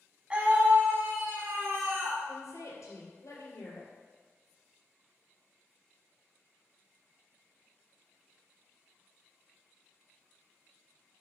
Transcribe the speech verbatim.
Then say it to me. Let me hear it.